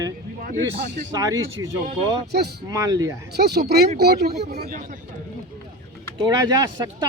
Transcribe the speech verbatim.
इस सारी चीजों को मान लिया है। सर सुप्रीम कोर्ट तोड़ा जा सकता